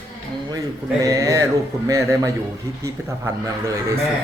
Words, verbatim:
โอ้ยคุณแม่ลูกคุณแม่ได้มาอยู่ที่พิพิธภัณฑ์เมืองเลยได้สิ